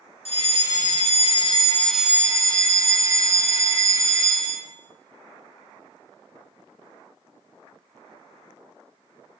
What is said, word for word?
(no speech)